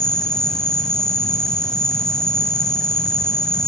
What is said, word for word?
(no speech)